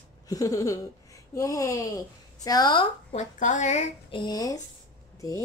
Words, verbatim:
Yay! So, what color is